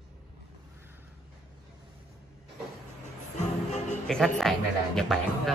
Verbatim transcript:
Cái khách sạn này là Nhật Bản.